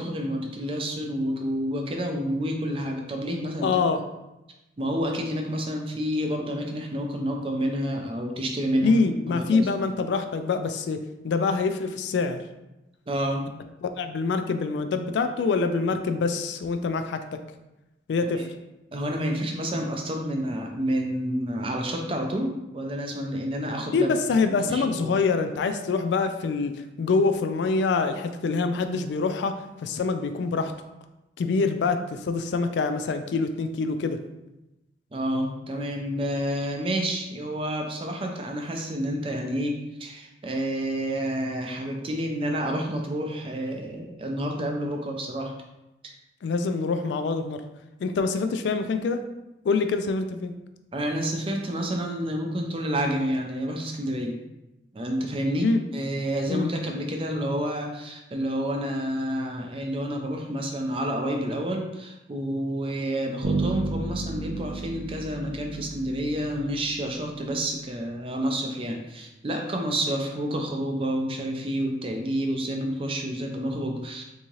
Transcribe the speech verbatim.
تاخد المعدات اللي هي الصين و- وكده وكل حاجة، طب ليه مثلا تروح؟ اه ما هو أكيد هناك مثلا في برضه أماكن إحنا ممكن نأجر منها أو تشتري منها في ما في بقى، وهكذا. ما انت براحتك بقى، بس ده بقى هيفرق في السعر. اه طالع بالمركب بالمعدات بتاعته ولا بالمركب بس وانت معاك حاجتك؟ هي تفرق. هو أنا ما ينفعش مثلا أصطاد من من على الشط على طول، ولا لازم إن أنا آخد في بالي بس هيبقى سمك ماشي؟ صغير، انت عايز تروح بقى في ال... جوه في الميه الحته اللي هي محدش بيروحها، فالسمك بيكون براحته. كبير بقى تصطاد السمكه مثلا كيلو اتنين كيلو كده. اه تمام، آه، ماشي. هو بصراحة أنا حاسس إن أنت يعني إيه، آه، حببتني إن أنا أروح مطروح آه، النهاردة قبل بكرة بصراحة. لازم نروح مع بعض بمره. انت ما سافرتش في اي مكان كده؟ قول لي كده سافرت فين. أنا سافرت مثلا ممكن تقول العجمي، يعني رحت اسكندرية. انت فاهمني، امم آه، زي ما قلت امم لك قبل كده، اللي هو اللي هو انا اللي هو انا بروح مثلا على قرايبي الاول وباخدهم، فهم مثلا بيبقوا عارفين كذا مكان في اسكندريه، مش شرط بس كمصيف يعني، لا كمصيف وكخروجه ومش عارف ايه والتأجير وازاي بنخش وازاي بنخرج.